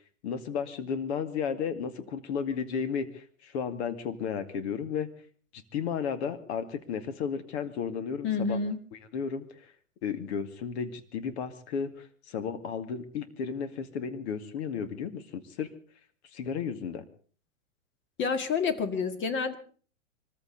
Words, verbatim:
Nasıl başladığımdan ziyade nasıl kurtulabileceğimi şu an ben çok merak ediyorum ve ciddi manada artık nefes alırken zorlanıyorum. Hı hı. Sabahları uyanıyorum. E, Göğsümde ciddi bir baskı. Sabah aldığım ilk derin nefeste benim göğsüm yanıyor, biliyor musun? Sırf bu sigara yüzünden. Ya şöyle yapabiliriz. Genel